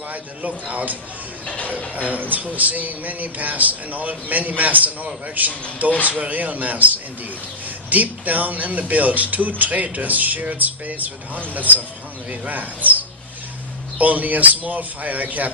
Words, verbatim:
The lookout uh, through seeing many past and all, many masts in all directions, those were real masts indeed. Deep down in the bilge, two traitors shared space with hundreds of hungry rats. Only a small fire kept